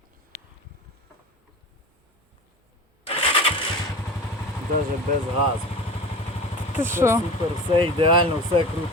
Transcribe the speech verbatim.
Навіть без газу. Ти що? Супер, все ідеально, все круто.